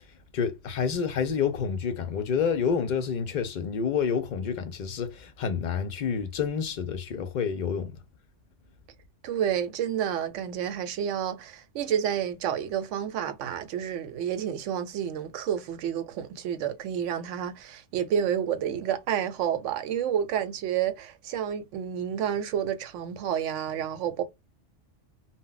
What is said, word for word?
就还是还是有恐惧感。我觉得游泳这个事情确实，你如果有恐惧感，其实是很难去真实的学会游泳的。对，真的感觉还是要一直在找一个方法吧，就是也挺希望自己能克服这个恐惧的，可以让它也变为我的一个爱好吧。因为我感觉像您刚刚说的长跑呀，然后包